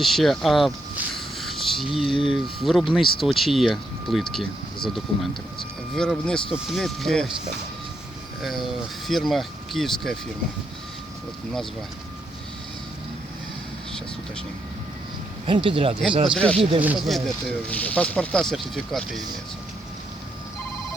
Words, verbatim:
Ще, а виробництво чиє плитки за документами? Виробництво плитки, фірма, київська фірма. От назва. Зараз уточним. Генпідряд. Зараз підійде він. Паспорта, сертифікати імеються.